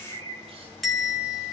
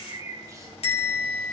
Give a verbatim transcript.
(no speech)